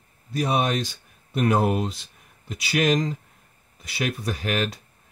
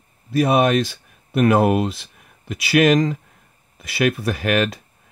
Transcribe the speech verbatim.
the eyes, the nose, the chin, the shape of the head,